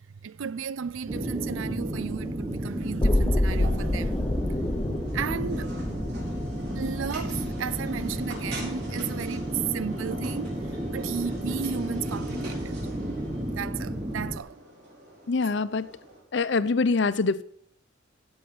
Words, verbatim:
It could be a complete different scenario for you, it could be complete different scenario for them. And love, as I mentioned again, is a very simple thing, but he, we humans complicate it. That's a, that's all. Yeah, but e- everybody has a diff-